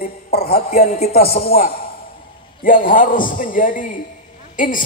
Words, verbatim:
perhatian kita semua, yang harus menjadi inspirasi